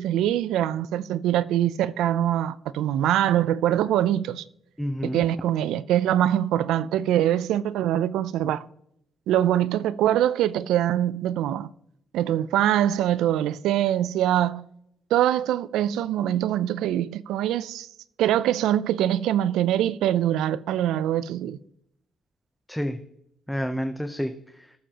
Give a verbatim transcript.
feliz, le van a hacer sentir a ti cercano a, a tu mamá, los recuerdos bonitos que uh-huh. tienes con ella, que es lo más importante que debes siempre tratar de conservar. Los bonitos recuerdos que te quedan de tu mamá, de tu infancia, de tu adolescencia, todos estos, esos momentos bonitos que viviste con ella, creo que son los que tienes que mantener y perdurar a lo largo de tu vida. Sí, realmente sí.